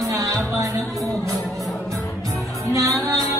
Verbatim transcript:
mga panahon na